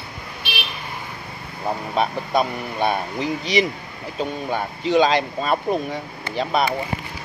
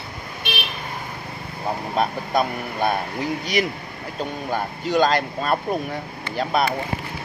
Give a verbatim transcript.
Lòng bạc bê tông là nguyên viên, nói chung là chưa lai một con ốc luôn á, mình dám bao á.